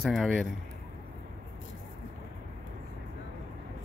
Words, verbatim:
A ver.